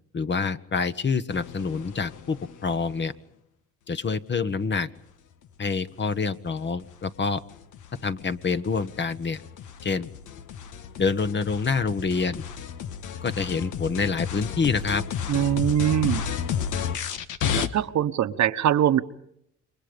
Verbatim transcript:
หรือว่ารายชื่อสนับสนุนจากผู้ปกครองเนี่ยจะช่วยเพิ่มน้ำหนักให้ข้อเรียกร้องแล้วก็ถ้าทำแคมเปญร่วมกันเนี่ยเช่นเดินรณรงค์หน้าโรงเรียนก็จะเห็นผลในหลายพื้นที่นะครับ อืมแล้วถ้าคนสนใจเข้าร่วม